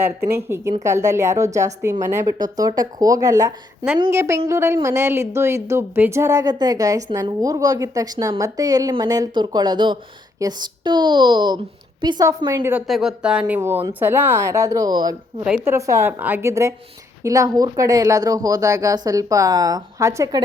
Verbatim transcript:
ಇರ್ತೀನಿ. ಈಗಿನ ಕಾಲದಲ್ಲಿ ಯಾರೋ ಜಾಸ್ತಿ ಮನೆ ಬಿಟ್ಟು ತೋಟಕ್ಕೆ ಹೋಗಲ್ಲ. ನನಗೆ ಬೆಂಗಳೂರಲ್ಲಿ ಮನೆಯಲ್ಲಿ ಇದ್ದು ಇದ್ದು ಬೇಜಾರಾಗುತ್ತೆ ಗಾಯ್ಸ್. ನಾನು ಊರಿಗೆ ಹೋಗಿದ ತಕ್ಷಣ ಮತ್ತೆ ಎಲ್ಲಿ ಮನೆಯಲ್ಲಿ ತುರ್ಕೊಳ್ಳೋದು, ಎಷ್ಟು ಪೀಸ್ ಆಫ್ ಮೈಂಡ್ ಇರುತ್ತೆ ಗೊತ್ತಾ. ನೀವು ಒಂದು ಸಲ ಯಾರಾದರೂ ರೈತರ ಫ್ಯಾ ಆಗಿದ್ದರೆ ಇಲ್ಲ ಊರ ಕಡೆ ಎಲ್ಲಾದರೂ ಹೋದಾಗ ಸ್ವಲ್ಪ ಆಚೆ ಕಡೆ